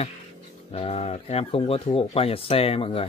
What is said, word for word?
À, em không có thu hộ qua nhà xe mọi người.